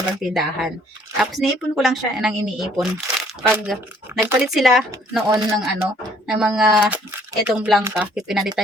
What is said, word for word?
magtindahan. Tapos naipon ko lang siya ng iniipon. Pag nagpalit sila noon ng ano, ng mga itong Blanca, pinalitan